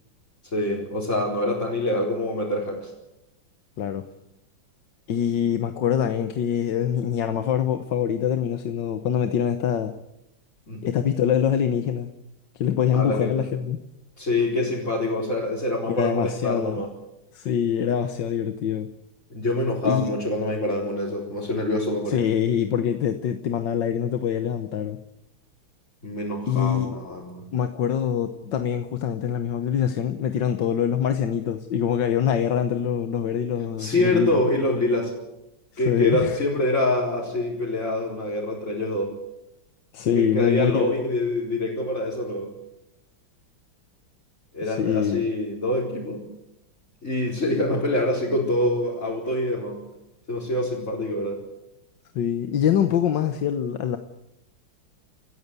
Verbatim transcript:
Sí, o sea, no era tan ilegal como meter hacks. claro. Y me acuerdo también que mi, mi arma favor- favorita terminó siendo cuando metieron esta, esta Ujú. pistola de los alienígenas, que le podían empujar a la Ala, gente. sí, qué simpático, o sea, ese era más Era para molestar nomás. demasiado, sí, era demasiado divertido. Yo me enojaba mucho Y cuando me disparaban con eso, me soy nervioso me ponía. sí, porque te, te, te mandaba al aire y no te podías levantar. Me enojaba una Y banda. me acuerdo también justamente en la misma actualización metieron todo lo de los marcianitos y como que había una guerra entre los, los verdes y los, y los lilas. Cierto, y los lilas, que, que Sí, era, siempre era así peleada, una guerra entre ellos dos. Que, sí, que muy, había muy lobbying divertido. di- directo para eso, ¿no? Eran Sí, así dos equipos. Y se iban a pelear así con todo autos y demás. Demasiado simpático, ¿verdad? sí. Y yendo un poco más hacia el, a la